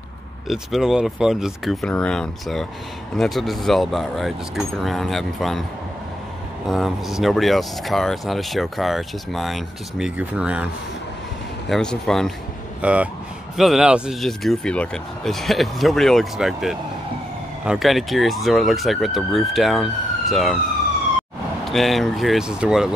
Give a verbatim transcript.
It's been a lot of fun just goofing around, so, and that's what this is all about, right? Just goofing around, having fun. Um, this is nobody else's car. It's not a show car. It's just mine. Just me goofing around, having some fun. Uh, if nothing else, this is just goofy looking. Nobody will expect it. I'm kind of curious as to what it looks like with the roof down. So, and I'm curious as to what it looks